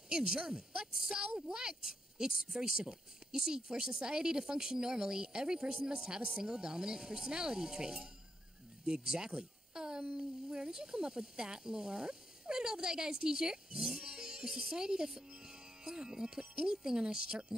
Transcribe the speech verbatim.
in German. But so what? It's very simple. You see, for society to function normally, every person must have a single dominant personality trait. Exactly. Um, where did you come up with that, Lore? Read it off of that guy's t-shirt. For society to... F wow, I'll put anything on a shirt now.